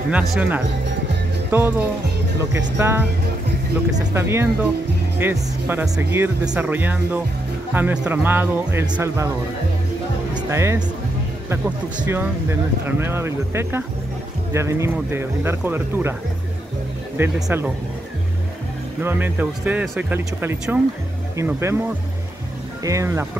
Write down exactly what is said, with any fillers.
nacional. Todo lo que está, lo que se está viendo es para seguir desarrollando a nuestro amado El Salvador. Esta es la construcción de nuestra nueva biblioteca. Ya venimos de brindar cobertura del desalojo. Nuevamente a ustedes, soy Calicho Calichón y nos vemos en la próxima.